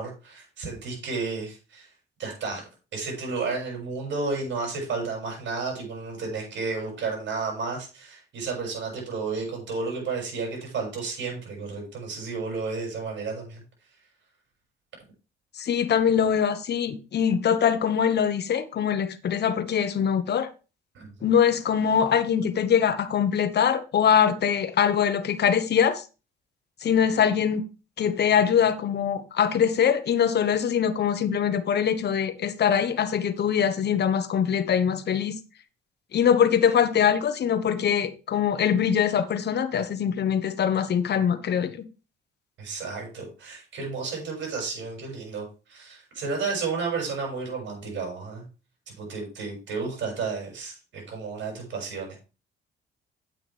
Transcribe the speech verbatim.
sentís que ya está, ese es tu lugar en el mundo y no hace falta más nada, tipo, no tenés que buscar nada más y esa persona te provee con todo lo que parecía que te faltó siempre, ¿correcto? No sé si vos lo ves de esa manera también. Sí, también lo veo así y total como él lo dice, como él lo expresa porque es un autor, no es como alguien que te llega a completar o a darte algo de lo que carecías, sino es alguien que te ayuda como a crecer y no solo eso, sino como simplemente por el hecho de estar ahí hace que tu vida se sienta más completa y más feliz. Y no porque te falte algo, sino porque como el brillo de esa persona te hace simplemente estar más en calma, creo yo. Exacto. Qué hermosa interpretación, qué lindo. Se trata de ser una persona muy romántica, vos, ¿eh? Tipo, te, te, te gusta, esta es, es como una de tus pasiones.